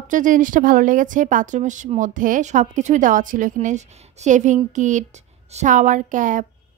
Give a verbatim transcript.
সবচেয়ে যে জিনিসটা ভালো লেগেছে বাথরুমের মধ্যে সব কিছুই দেওয়া ছিল এখানে, শেভিং কিট, শাওয়ার ক্যাপ,